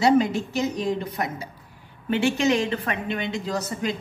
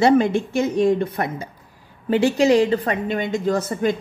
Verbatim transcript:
The medical aid fund. Medical aid ഫണ്ടിന് വേണ്ടി Joseph